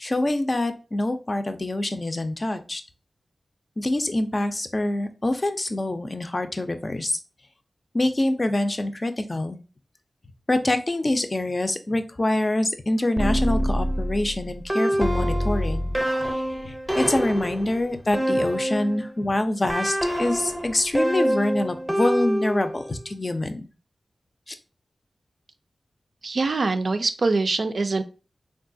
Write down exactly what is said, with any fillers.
showing that no part of the ocean is untouched. These impacts are often slow and hard to reverse, making prevention critical. Protecting these areas requires international cooperation and careful monitoring. It's a reminder that the ocean, while vast, is extremely vulnerable vulnerable to human. Yeah, noise pollution isn't